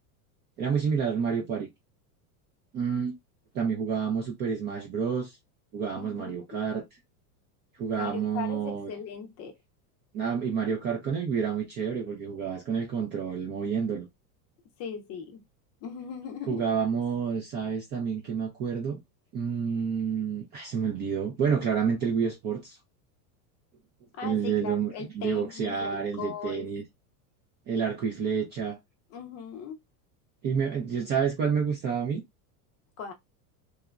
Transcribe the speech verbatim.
Era muy similar al Mario Party. Mm, también jugábamos Super Smash Bros. Jugábamos Mario Kart. Mario Kart es Jugábamos. excelente. Nada, y Mario Kart con el Wii era muy chévere porque jugabas con el control moviéndolo. Sí, sí. Jugábamos, ¿sabes también que me acuerdo? Mm, ay, se me olvidó. Bueno, claramente el Wii Sports. Ah, El sí, de, claro. lo- El de tenis, boxear, el el de golf. tenis, el arco y flecha. Ujú. Y me- ¿sabes cuál me gustaba a mí? ¿Cuál?